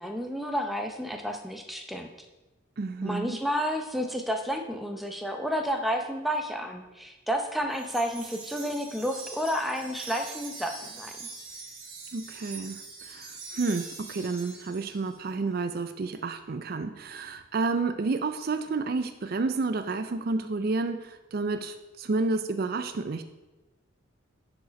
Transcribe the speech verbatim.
Bremsen oder Reifen etwas nicht stimmt. Mhm. Manchmal fühlt sich das Lenken unsicher oder der Reifen weicher an. Das kann ein Zeichen für zu wenig Luft oder einen schleichenden Platten sein. Okay. Hm, okay, dann habe ich schon mal ein paar Hinweise, auf die ich achten kann. Ähm, wie oft sollte man eigentlich Bremsen oder Reifen kontrollieren, damit zumindest überraschend nicht